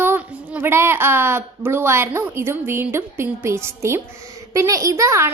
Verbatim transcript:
So ഇവിടെ blue ആയിരുന്നു, ഇതും വീണ്ടും പിങ്ക് പേജ് തീം. പിന്നെ ഇതാണ്